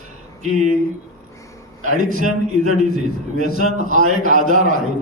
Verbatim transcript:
की addiction is a disease, व्यसन हा एक आजार आहे.